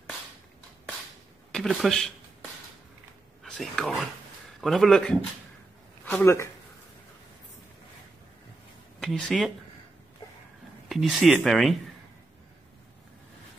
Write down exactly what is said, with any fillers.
Give it a push. That's it, go on. Go on, have a look. Have a look. Can you see it? Can you see it, Berry?